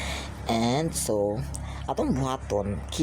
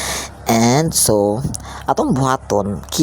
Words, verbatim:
And so atong buhaton